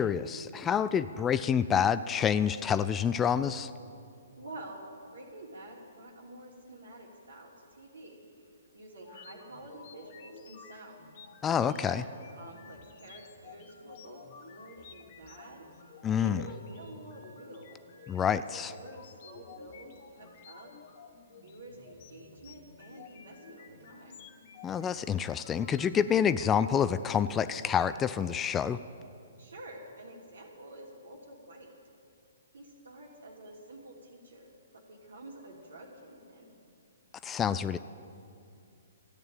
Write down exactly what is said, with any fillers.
Curious, how did Breaking Bad change television dramas? Well, Breaking Bad brought a more cinematic style to T V, using high quality visuals and sound. Oh, okay. Complex characters were both good and bad, making Mm, shows feel more real. right. Their slow build kept up viewers' engagement and investment over time. Well, that's interesting. Could you give me an example of a complex character from the show? Sure, an example is Walter White. He starts as a simple teacher, but becomes a drug kingpin. That sounds really